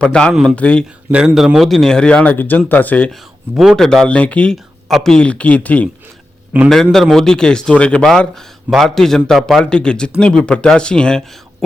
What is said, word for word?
प्रधानमंत्री नरेंद्र मोदी ने हरियाणा की जनता से वोट डालने की अपील की थी। नरेंद्र मोदी के इस दौरे के बाद भारतीय जनता पार्टी के जितने भी प्रत्याशी हैं